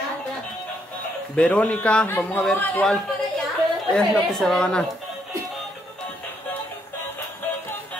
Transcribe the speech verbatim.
Verónica, vamos a ver cuál es lo que se va a ganar.